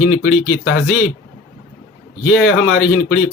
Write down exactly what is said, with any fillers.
हिंद पीढ़ी की तहजीब, ये है हमारी हिंद पीढ़ी